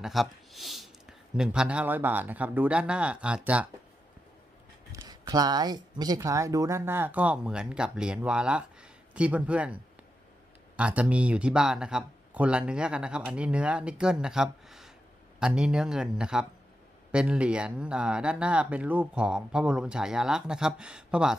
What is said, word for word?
นะครับ หนึ่งพันห้าร้อย บาทนะครับดูด้านหน้าอาจจะคล้ายไม่ใช่คล้ายดูด้านหน้าก็เหมือนกับเหรียญวาระที่เพื่อนๆอาจจะมีอยู่ที่บ้านนะครับคนละเนื้อกันนะครับอันนี้เนื้อนิกเกิลนะครับอันนี้เนื้อเงินนะครับเป็นเหรียญด้านหน้าเป็นรูปของพระบรมฉายาลักษณ์นะครับพระบาท